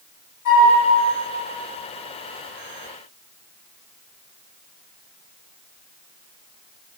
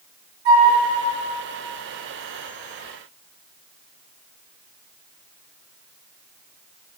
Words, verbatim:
(no speech)